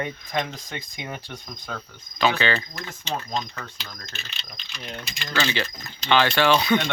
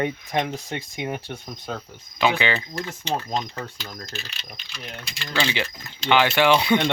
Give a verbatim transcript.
ten to sixteen inches from surface. Don't just, care. We just want one person under here. So. Yeah. We're gonna get yeah. high as hell.